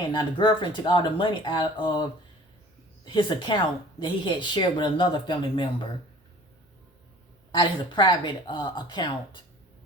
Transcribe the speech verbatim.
And now the girlfriend took all the money out of his account that he had shared with another family member, out of his private uh, account.